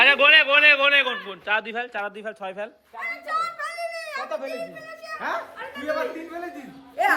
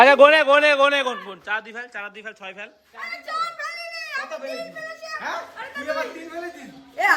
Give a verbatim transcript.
আচ্ছা গোনে গোনে গোনে gone gone চার দুই ফেল চার দুই ফেল ছয় ফেল